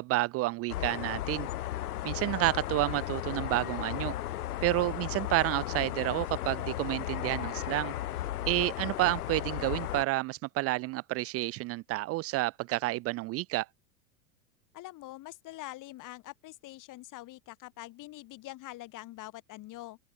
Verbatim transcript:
bago ang wika natin. Minsan nakakatuwa matuto ng bagong anyo. Pero minsan parang outsider ako kapag di ko maintindihan ng slang. Eh ano pa ang pwedeng gawin para mas mapalalim ang appreciation ng tao sa pagkakaiba ng wika? Alam mo, mas lalalim ang appreciation sa wika kapag binibigyang halaga ang bawat anyo.